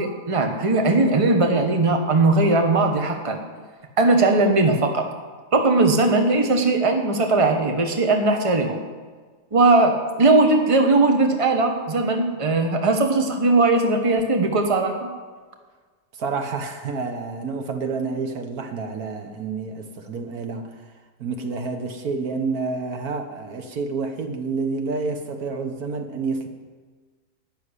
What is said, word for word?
نعم، هل هل هل ينبغي علينا أن نغير الماضي حقًا أم نتعلم منه فقط؟ ربما الزمن ليس شيئًا نسيطر عليه بل شيئًا نحترمه، ولو وجدت لو لو وجدت آلة زمن آآ هل سوف تستخدمها يا صديقي ياسين بكل صراحة؟ بصراحة أنا أنا أفضل أن أعيش اللحظة على أني أستخدم آلة مثل هذا الشيء، لأنها الشيء الوحيد الذي لا يستطيع الزمن أن يسلب